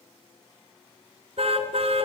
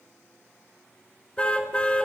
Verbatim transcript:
(no speech)